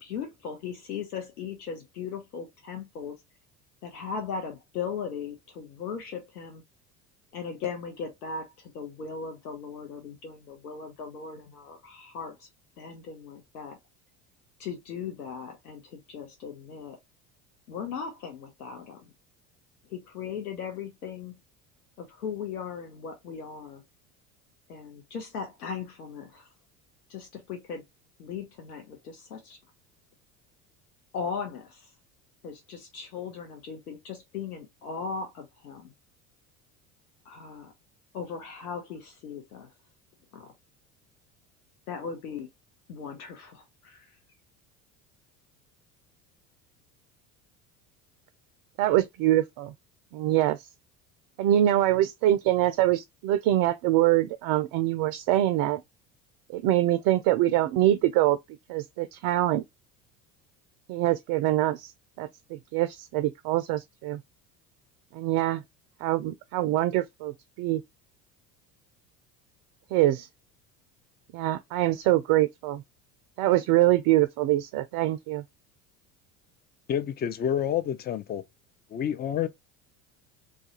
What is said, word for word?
beautiful. He sees us each as beautiful temples that have that ability to worship him. And again, we get back to the will of the Lord. Are we doing the will of the Lord? And our hearts bending like that to do that and to just admit we're nothing without him. He created everything of who we are and what we are. And just that thankfulness. Just if we could leave tonight with just such awness as just children of Jesus, just being in awe of him uh, over how he sees us. That would be wonderful. That was beautiful. And yes. And you know, I was thinking as I was looking at the word um, and you were saying that, it made me think that we don't need the gold because the talent he has given us, that's the gifts that he calls us to. And yeah, how how wonderful to be his. Yeah, I am so grateful. That was really beautiful, Lisa. Thank you. Yeah, because we're all the temple. We are